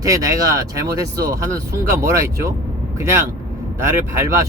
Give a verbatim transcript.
내가 잘못했어 하는 순간 뭐라 했죠? 그냥 나를 밟아